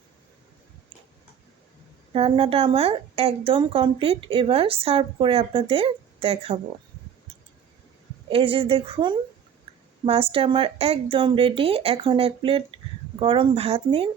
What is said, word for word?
রান্নাটা আমার একদম কমপ্লিট। এবার সার্ভ করে আপনাদের দেখাবো। এই যে দেখুন মাছটা আমার একদম রেডি। এখন এক প্লেট গরম ভাত নিন